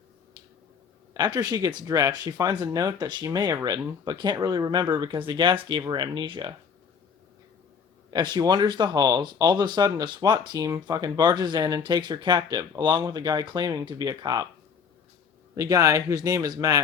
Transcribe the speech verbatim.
After she gets dressed, she finds a note that she may have written, but can't really remember because the gas gave her amnesia. As she wanders the halls, all of a sudden a SWAT team fucking barges in and takes her captive, along with a guy claiming to be a cop. The guy, whose name is Matt,